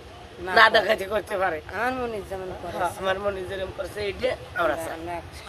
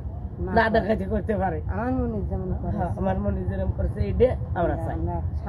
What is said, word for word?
না ডাকাতি করতে পারে। আমার মনির যেমন করছে, আমার মনির যেরকম করছে এইটা আমরা চাই।